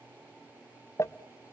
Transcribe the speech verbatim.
(no speech)